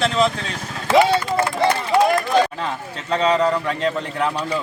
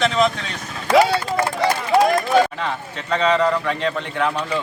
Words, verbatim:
ధన్యవాదాలు తెలియజేస్తున్నాం. చెట్లగారవరం రంగేపల్లి గ్రామంలో